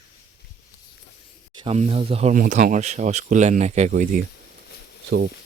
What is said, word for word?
সামনে যাওয়ার মতো আমার সাহস করলেন না একা এক ওই দিকে। সো